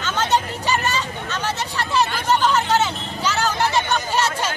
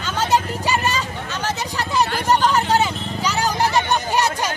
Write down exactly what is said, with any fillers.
আমাদের টিচাররা আমাদের সাথে দুর্ব্যবহার করেন যারা ওনাদের পক্ষে আছেন।